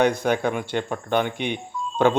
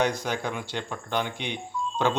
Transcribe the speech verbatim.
సేకరణ చేపట్టడానికి ప్రభుత్వం